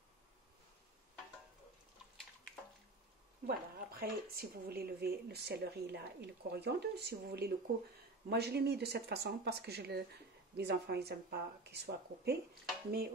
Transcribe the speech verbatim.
Voilà, après, si vous voulez lever le céleri là et le coriandre, si vous voulez le couper, moi je l'ai mis de cette façon parce que je le, mes enfants ils n'aiment pas qu'il soit coupé, mais